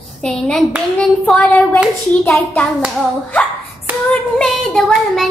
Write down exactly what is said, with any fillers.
Saying and been in for her when she died down low. Ha! Soon may the waterman